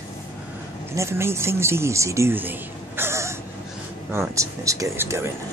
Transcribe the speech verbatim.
They never make things easy, do they? Right, let's get this going.